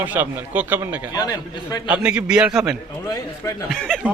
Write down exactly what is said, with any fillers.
আপনার কোক খাবেন না কেন? আপনি কি বিয়ার খাবেন?